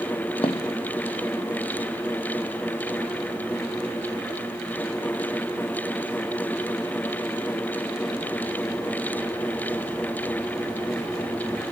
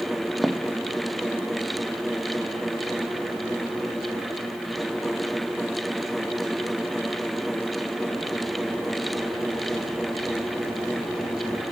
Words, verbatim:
(no speech)